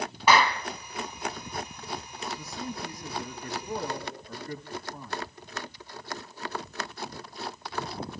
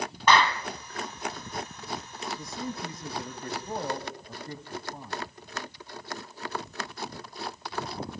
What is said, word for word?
The seam pieces that if they're full are good for fun.